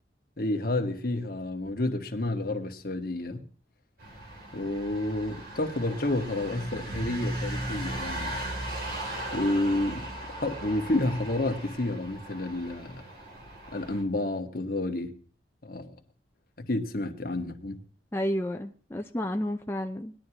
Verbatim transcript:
اي هذه فيها موجودة بشمال غرب السعودية، وتعتبر جوهرة وأثر أثرية تاريخية يعني. وح- وفيها حضارات كثيرة مثل ال- الأنباط وذولي. آه، أكيد سمعتي عنهم. ايوه، اسمع عنهم فعلا.